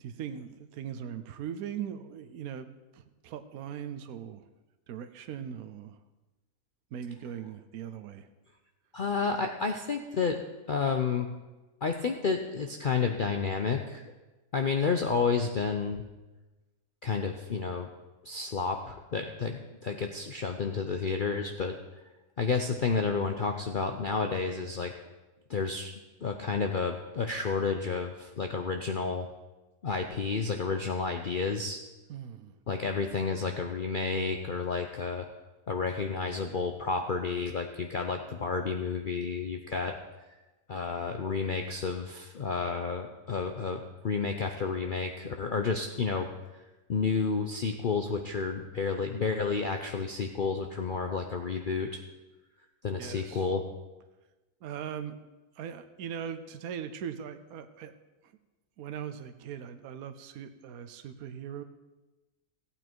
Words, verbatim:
Do you think that things are improving, you know, plot lines or direction, or maybe going the other way? Uh, I, I think that um, I think that it's kind of dynamic. I mean, there's always been kind of, you know, slop that that that gets shoved into the theaters, but I guess the thing that everyone talks about nowadays is like there's a kind of a, a shortage of like original I Ps, like original ideas. Mm. Like everything is like a remake or like a a recognizable property. Like you've got like the Barbie movie, you've got uh, remakes of uh, a, a remake after remake, or, or just, you know, new sequels which are barely barely actually sequels, which are more of like a reboot than a yes. sequel. Um, I, you know, to tell you the truth, I, I, I when I was a kid, I, I loved su- uh, superhero